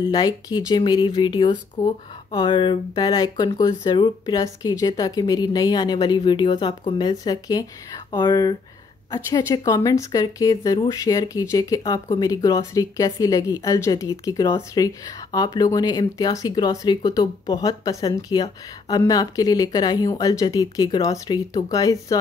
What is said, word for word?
Like कीजिए मेरी videos को और बेल आइकन को ज़रूर प्रेस कीजिए ताकि मेरी नई आने वाली वीडियोस आपको मिल सकें। और अच्छे अच्छे कमेंट्स करके ज़रूर शेयर कीजिए कि आपको मेरी ग्रॉसरी कैसी लगी। अल जदीद की ग्रॉसरी, आप लोगों ने इम्तियाज़ की ग्रॉसरी को तो बहुत पसंद किया। अब मैं आपके लिए लेकर आई हूँ अल जदीद की ग्रॉसरी। तो गाइस